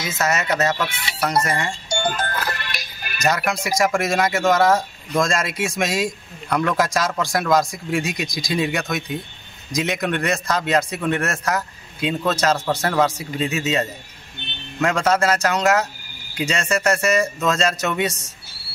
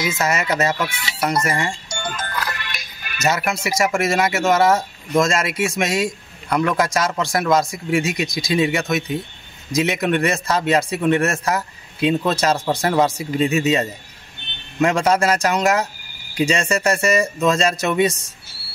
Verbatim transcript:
भी सहायक अध्यापक संघ से हैं। झारखंड शिक्षा परियोजना के द्वारा दो हज़ार इक्कीस में ही हम लोग का चार परसेंट वार्षिक वृद्धि की चिट्ठी निर्गत हुई थी। जिले को निर्देश था, बीआरसी को निर्देश था कि इनको चार परसेंट वार्षिक वृद्धि दिया जाए। मैं बता देना चाहूँगा कि जैसे तैसे दो हज़ार चौबीस